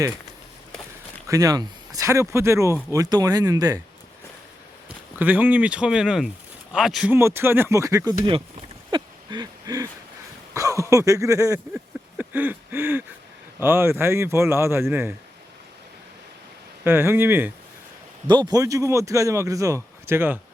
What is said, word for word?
그냥 사료포대로 월동을 했는데, 그래서 형님이 처음에는 아 죽으면 어떡하냐 뭐 그랬거든요. 왜 그래? 아 다행히 벌 나와 다니네. 네, 형님이 너 벌 죽으면 어떡하냐 막 그래서 제가